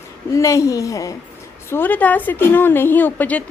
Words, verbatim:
नहीं है। सूरदास तिन्हों नहीं उपजत